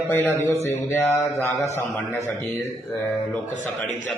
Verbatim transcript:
पहिला दिवस आहे, उद्या जागा सांभाळण्यासाठी लोक सकाळी